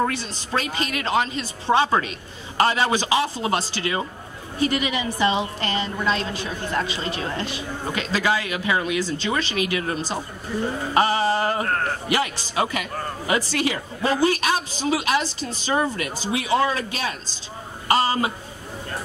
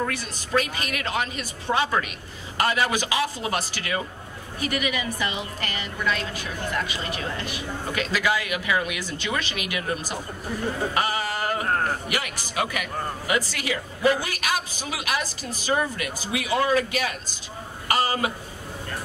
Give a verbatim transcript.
reason spray painted on his property. Uh, that was awful of us to do. He did it himself, and we're not even sure if he's actually Jewish. Okay, the guy apparently isn't Jewish, and he did it himself. Uh, yikes. Okay, let's see here. Well, we absolute, as conservatives, we are against. Um,